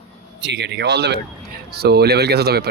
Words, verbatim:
ठीक है ठीक है, all the best. So level कैसा था पेपर?